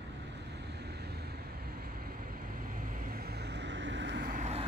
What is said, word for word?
(no speech)